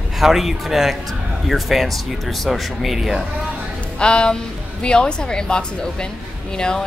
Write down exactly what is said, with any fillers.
How do you connect your fans to you through social media? Um, we always have our inboxes open, you know,